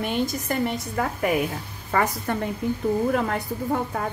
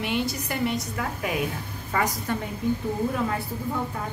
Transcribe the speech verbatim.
Sementes, sementes da terra. Faço também pintura, mas tudo voltado